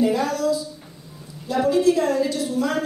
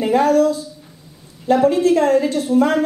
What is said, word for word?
Legados, la política de derechos humanos.